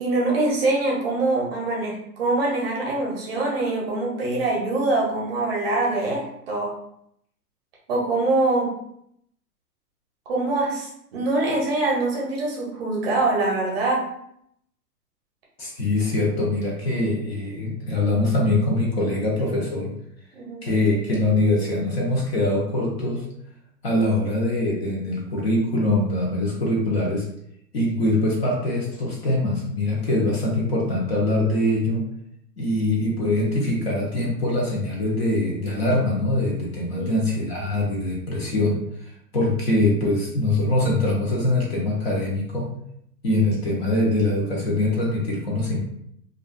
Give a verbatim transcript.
y no nos enseñan cómo, a mane- cómo manejar las emociones, o cómo pedir ayuda, o cómo hablar de esto, o cómo, cómo as- no les enseñan a no sentirse su- juzgados, la verdad. Sí, es cierto. Mira que eh, hablamos también con mi colega profesor Ujú. que, que en la universidad nos hemos quedado cortos a la hora de, de- del currículum, de las medios curriculares, incluir pues parte de estos temas. Mira que es bastante importante hablar de ello y, y poder identificar a tiempo las señales de, de alarma, ¿no? De, de temas de Sí, ansiedad y de depresión, porque pues nosotros nos centramos es en el tema académico y en el tema de, de la educación y de transmitir conocimiento